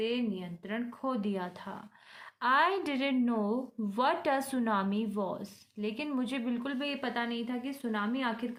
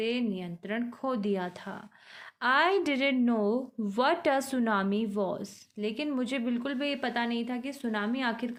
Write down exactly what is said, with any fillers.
नियंत्रण खो दिया था। I didn't know what a tsunami was, लेकिन मुझे बिल्कुल भी पता नहीं था कि सुनामी आखिर